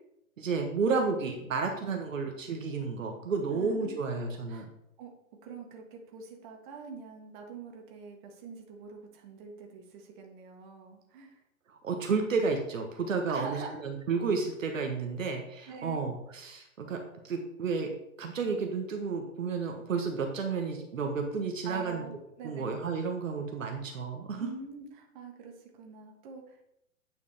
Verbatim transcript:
이제 몰아보기 마라톤 하는 걸로 즐기는 거 그거 너무 좋아해요 저는. 어 그럼 그렇게 보시다가 그냥 나도 모르게 몇 시인지도 모르고 잠들 때도 있으시겠네요. 어 졸 때가 있죠. 보다가 어느 순간 졸고 있을 때가 있는데 네. 어 그러니까 그 왜 갑자기 이렇게 눈 뜨고 보면은 벌써 몇 장면이 몇 몇 분이 지나간 아 뭐 네네. 아 이런 경우도 많죠. 음. 아 그러시구나. 또